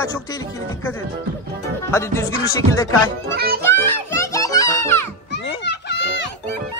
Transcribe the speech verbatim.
Çok tehlikeli, dikkat et. Hadi düzgün bir şekilde kay. Ne?